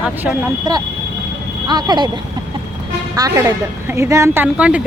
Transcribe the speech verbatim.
ಹಾಕ್ಸ್ಕೊಂಡ ನಂತರ ಆ ಕಡೆ ಇದೆ ಆ ಕಡೆ ಇದೆ ಇದೆ ಅಂತ ಅಂದ್ಕೊಂಡಿದ್ದೆ.